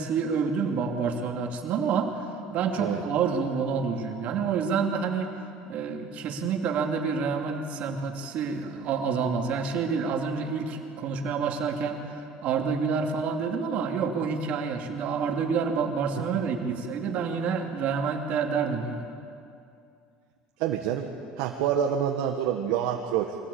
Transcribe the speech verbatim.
Messi'yi övdüm Barcelona açısından ama ben çok evet. ağır Ronaldo'cuyum. Yani o yüzden de hani e, kesinlikle bende bir Real Madrid sempatisi azalmaz. Yani şey değil, az önce ilk konuşmaya başlarken Arda Güler falan dedim ama yok, o hikaye. Şimdi Arda Güler Barcelona'ya gitseydi ben yine Real Madrid derdim yani. Tabii canım. Ha bu arada adamlardan duralım. Johan Cruyff.